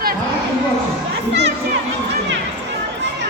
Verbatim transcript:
Bas artık.